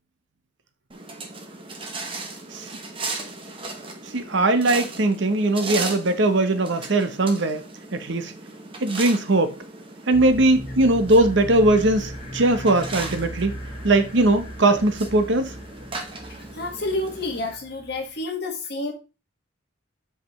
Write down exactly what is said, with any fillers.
See, I like thinking, you know, we have a better version of ourselves somewhere, at least. It brings hope. And maybe, you know, those better versions cheer for us ultimately, like, you know, cosmic supporters. Absolutely, absolutely. I feel the same